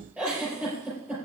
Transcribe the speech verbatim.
(no speech)